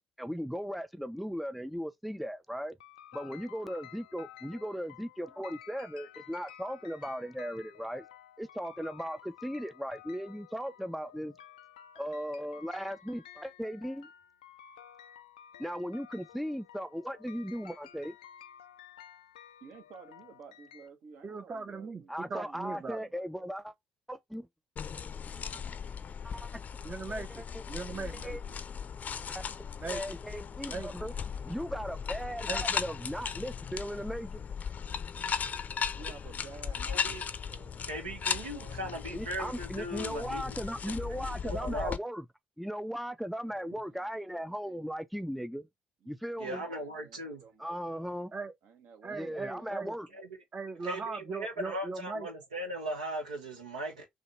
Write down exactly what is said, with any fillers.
And we can go right to the blue letter and you will see that, right? But when you go to Ezekiel, when you go to Ezekiel forty-seven, it's not talking about inherited rights. It's talking about conceded rights. Me and you talked about this uh, last week, right, K D? Now, when you concede something, what do you do, Monte? You ain't talking to me about this last week. You were talking to me. I, talk, I said, hey, brother, I told you. You're in the matrix. You're in the matrix. Hey, hey, hey, you got a bad habit of not listening, still in the matrix. K B, can you kind of be very good? You know why? Cause I'm, you know why? Cause I'm at work. You know why? Cause I'm at work. I ain't at home like you, nigga. You feel yeah, me? Yeah, I'm at work too. Uh huh. Hey, hey, yeah, hey, I'm at hey, work. Hey, Lahab, you're having a hard time understanding Lahab because his mic